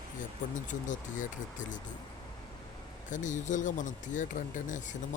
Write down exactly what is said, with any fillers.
ఎప్పటి నుంచి ఉందో థియేటర్ తెలీదు. కానీ యూజువల్గా మనం థియేటర్ అంటేనే సినిమా